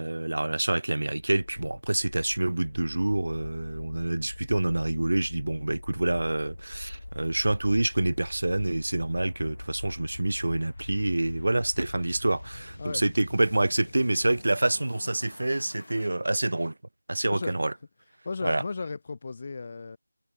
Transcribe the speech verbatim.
euh, la relation avec l'américaine. Puis bon, après, c'est assumé au bout de deux jours. Euh, on en a discuté, on en a rigolé. Je dis, bon, bah écoute, voilà, euh, euh, je suis un touriste, je connais personne, et c'est normal que de toute façon, je me suis mis sur une appli, et voilà, c'était fin de l'histoire. Ah Donc ouais. ça a été complètement accepté, mais c'est vrai que la façon dont ça s'est fait, c'était euh, assez drôle, quoi. Assez Moi, j'a- rock'n'roll. moi, j'a- Voilà. moi, j'aurais proposé euh,